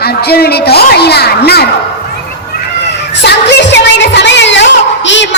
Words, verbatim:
అర్జునుడితో ఇలా అన్నారు, సంక్లిష్టమైన సమయంలో ఈ